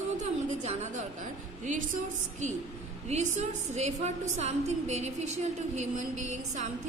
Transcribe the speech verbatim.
প্রথমত আমাদের জানা দরকার রিসোর্স কি। Resource refer to something beneficial to human being, something